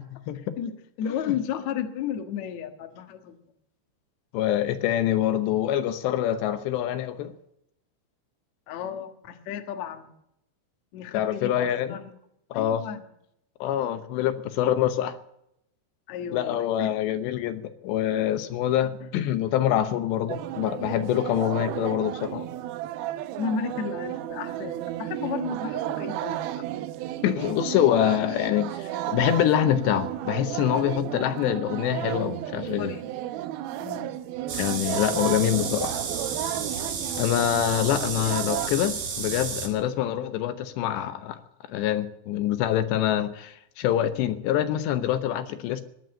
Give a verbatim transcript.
اللي هو اللي شهر الفيلم الأغنية بتاعت بهاء سلطان. وايه تاني برضه؟ وائل جسار تعرفي له اغاني او كده؟ اه عارفاه طبعا. تعرفي نخبي له اي اغاني؟ أكتر. اه. أيوه. اه ملك بصرنا صح. لا أيوه هو أيوه. جميل جدا، واسمه ده وتامر عاشور برضه ب- بحب له كام اغنيه كده برضه بصراحه. أنا ملك ال- الأحزان بحبه برضه بس مش صريح يعني. بص هو يعني بحب اللحن بتاعه، بحس ان هو بيحط لحن الاغنيه حلو قوي، مش عارف ليه. صريح. يعني لا هو جميل بصراحه. انا لا انا لو كده بجد انا لازم أنا اروح دلوقتي اسمع اغاني من بتاع ده. انا شوقتيني، ايه رايك مثلا دلوقتي ابعت لك ليست